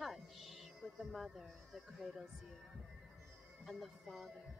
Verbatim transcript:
Touch with the mother that cradles you, and the father